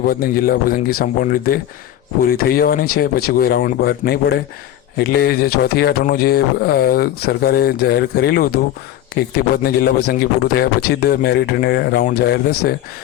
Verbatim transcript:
પત્ની જિલ્લા પસંદગી સંપૂર્ણ રીતે પૂરી થઈ જવાની છે, પછી કોઈ રાઉન્ડ બહાર નહીં પડે. એટલે જે છ થી આઠનું જે સરકારે જાહેર કરેલું હતું કે એકથી પદની જિલ્લા પસંદગી પૂરું થયા પછી જ મેરિટ અને રાઉન્ડ જાહેર થશે,